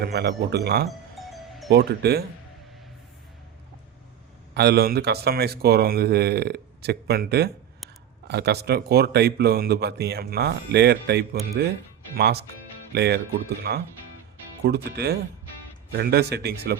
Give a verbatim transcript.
மேலே போட்டுக்கலாம். போட்டுட்டு அதில் வந்து கஸ்டமைஸ் கோரை வந்து செக் பண்ணிட்டு கஸ்டம் கோர் டைப்பில் வந்து பார்த்திங்க அப்படின்னா லேயர் டைப் வந்து மாஸ்க் லேயர் கொடுத்துக்கலாம். கொடுத்துட்டு ரெண்டர் செட்டிங்ஸில்